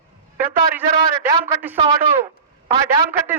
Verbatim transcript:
పెద్ద reservoir dam కట్టిస్తావాడు. ఆ dam కట్టి